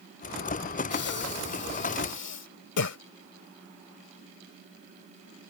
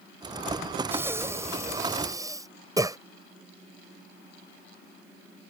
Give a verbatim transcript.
(no speech)